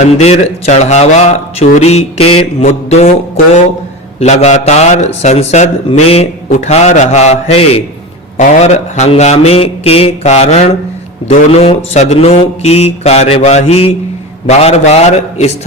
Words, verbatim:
मंदिर चढ़ावा चोरी के मुद्दों को लगातार संसद में उठा रहा है और हंगामे के कारण दोनों सदनों की कार्यवाही बार बार